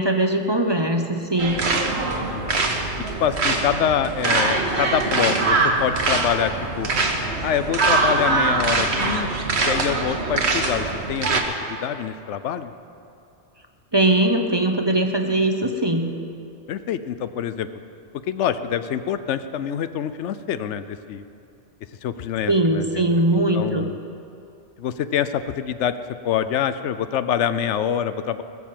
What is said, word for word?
Através de conversa, sim. Tipo assim, cada, é, cada bloco você pode trabalhar, tipo, ah, eu vou trabalhar meia hora aqui, e aí eu volto para estudar. Você tem essa possibilidade nesse trabalho? Tenho, tenho, poderia fazer isso sim. Perfeito. Então, por exemplo, porque lógico, deve ser importante também o retorno financeiro, né, desse esse seu freelancer, Sim, né? sim, Então, muito. se você tem essa possibilidade que você pode, ah, deixa eu vou trabalhar meia hora, vou trabalhar.